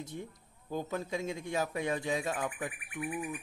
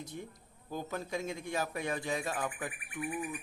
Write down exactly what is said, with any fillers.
लीजिए, ओपन करेंगे देखिए आपका यह हो जाएगा आपका टू